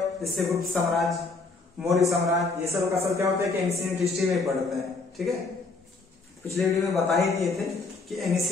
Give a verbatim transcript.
इससे गुप्त साम्राज्य, मौर्य साम्राज्य, ये सब का सब क्या होता है कि एंशिएंट हिस्ट्री में पढ़ते हैं। ठीक है, पिछले वीडियो में बता ही दिए थे कि